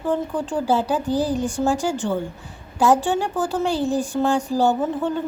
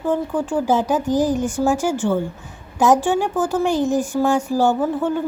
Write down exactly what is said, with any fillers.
কোন কুচো ডাঁটা দিয়ে ইলিশ মাছের ঝোল। তার জন্য প্রথমে ইলিশ মাছ লবণ হলুদ